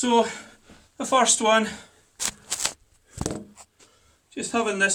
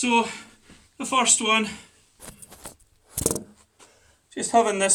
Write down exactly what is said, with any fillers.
So the first one, just having this